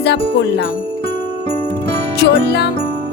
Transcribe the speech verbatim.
জাপ করলাম, চললাম